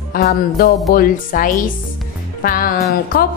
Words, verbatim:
um, double size pang cup